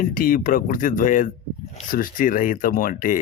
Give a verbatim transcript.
ఏంటి ఈ ప్రకృతి ద్వయ సృష్టి రహితము అంటే